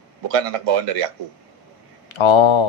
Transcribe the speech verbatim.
bukan anak bawaan dari aku. Oh.